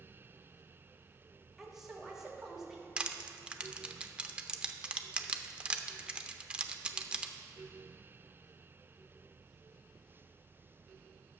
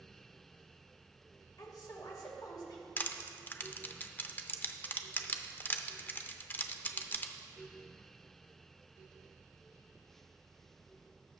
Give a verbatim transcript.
And so I suppose they.